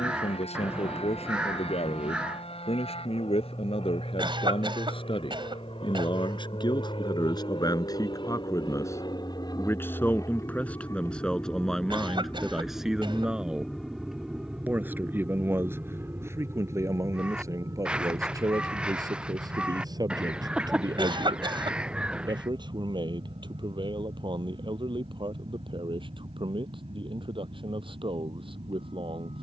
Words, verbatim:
from the central portion of the gallery furnished me with another hebdomadal study in large gilt letters of antique awkwardness, which so impressed themselves on my mind that I see them now. Forster even was frequently among the missing, but was charitably supposed to be subject to the ague. Efforts were made to prevail upon the elderly part of the parish to permit the introduction of stoves with long